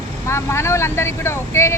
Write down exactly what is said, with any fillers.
మా మానవులందరికీ కూడా ఒకే